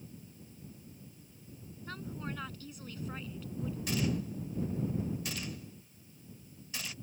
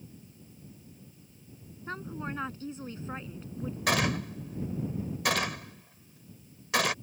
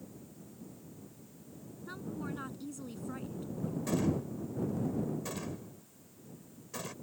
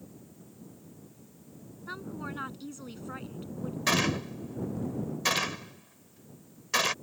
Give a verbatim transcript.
Some who are not easily frightened would...